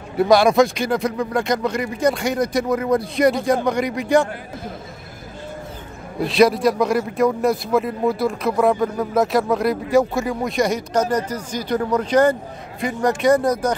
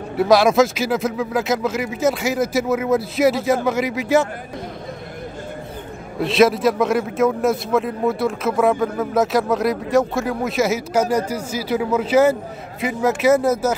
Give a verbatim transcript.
اللي ما عرفش كاينه في المملكه المغربيه الخيرات والروان الجاليه المغربيه الجاليه المغربيه والناس مولي المدن الكبرى بالمملكه المغربيه وكل مشاهد قناه الزيتون مرجان في المكان داخل